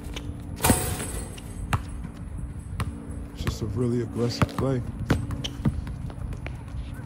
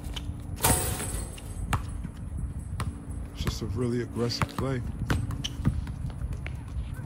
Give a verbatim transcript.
It's just a really aggressive play.